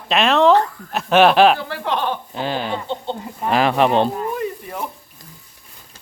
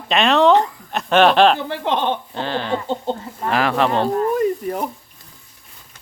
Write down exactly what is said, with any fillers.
แจ๋วยังไม่พออ้าวครับผมเสียว